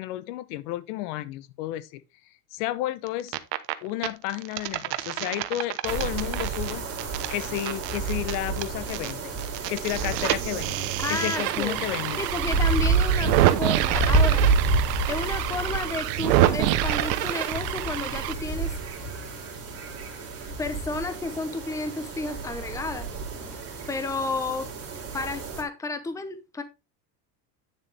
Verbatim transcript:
en el último tiempo, los últimos años, puedo decir, se ha vuelto es una página de negocio. O sea, ahí todo, todo el mundo sube que si, que si la blusa que vende, que si la cartera que vende, ah, que si el perfume que vende. Sí, porque también es una forma, ahora, es una forma de tú expandir tu negocio cuando ya tú tienes personas que son tus clientes fijas agregadas. Pero para, para, tú, ven, para